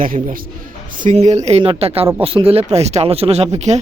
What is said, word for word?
দেখেন viewers, single এই নটটা কারো পছন্দ হলে প্রাইসটা আলোচনা সাপেক্ষে